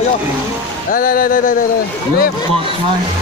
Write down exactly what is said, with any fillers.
Vô. Đây đây đây đây đây đây. Em.